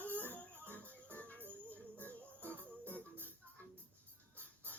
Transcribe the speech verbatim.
(no speech)